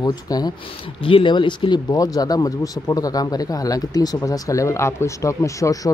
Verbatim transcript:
हो चुके हैं। ये लेवल इसके लिए बहुत ज़्यादा मजबूत सपोर्ट का काम करेगा। हालांकि तीन सौ पचास का लेवल आपको स्टॉक में शॉर्ट शॉर्ट